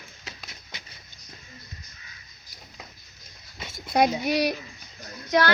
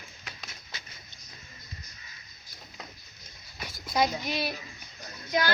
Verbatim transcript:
सज्जी